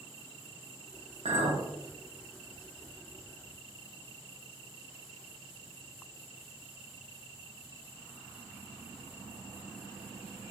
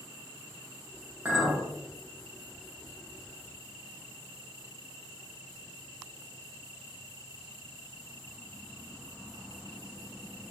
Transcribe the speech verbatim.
(no speech)